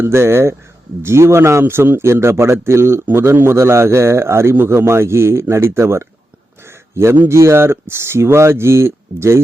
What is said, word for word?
அந்த ஜீவனாம்சம் என்ற படத்தில் முதன் முதலாக அறிமுகமாகி நடித்தவர். எம்ஜிஆர், சிவாஜி, ஜெய்